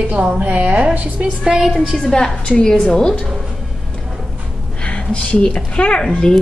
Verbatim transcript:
Long hair. She's been spayed and she's about two years old. And she apparently